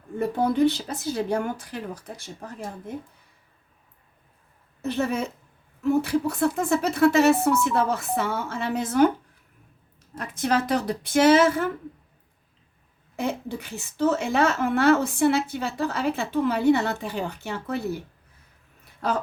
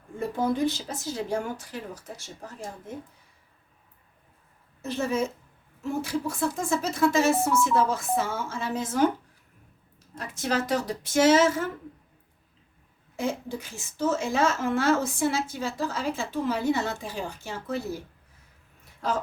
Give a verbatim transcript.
le pendule, je sais pas si je l'ai bien montré, le vortex, je n'ai pas regardé. Je l'avais montré pour certains, ça peut être intéressant aussi d'avoir ça hein, à la maison. Activateur de pierre et de cristaux. Et là, on a aussi un activateur avec la tourmaline à l'intérieur, qui est un collier. Alors,